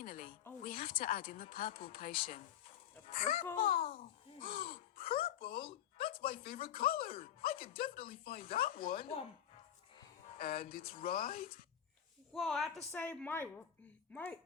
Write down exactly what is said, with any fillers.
Finally, oh. we have to add in the purple potion. The purple? Purple? Purple? That's my favorite color. I can definitely find that one. Whoa. And it's right. Well, I have to say my my